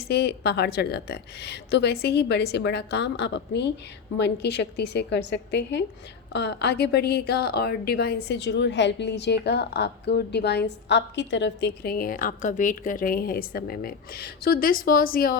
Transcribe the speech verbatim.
से पहाड़ चढ़ जाता है। तो वैसे ही बड़े से बड़ा काम आप अपनी मन की शक्ति से कर सकते हैं। आगे बढ़िएगा और डिवाइन से ज़रूर हेल्प लीजिएगा। आपको डिवाइंस आपकी तरफ देख रहे हैं, आपका वेट कर रहे हैं इस समय में। So this was your